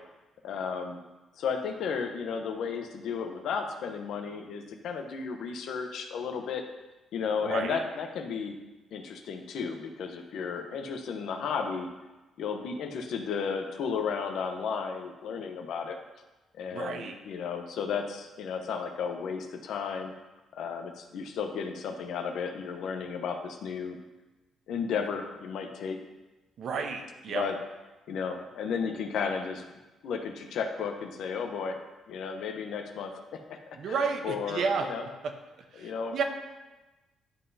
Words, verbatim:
Um, so I think there, you know, the ways to do it without spending money is to kind of do your research a little bit, you know, and Right. that, that can be interesting too, because if you're interested in the hobby, you'll be interested to tool around online learning about it. And, Right. you know, so that's, you know, it's not like a waste of time. Um, it's, you're still getting something out of it and you're learning about this new endeavor you might take. Right. Yep. But, you know, and then you can kind of just look at your checkbook and say, oh boy, you know, maybe next month. Right. Or, you Yeah. know, you know, Yeah.